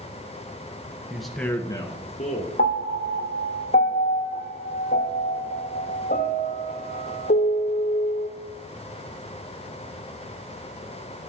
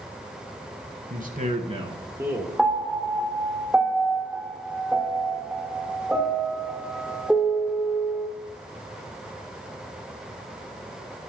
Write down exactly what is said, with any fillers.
He stared now, full.